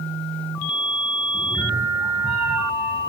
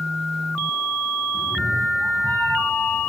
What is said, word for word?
(no speech)